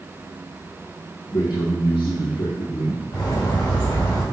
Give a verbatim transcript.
Beethoven used it effectively.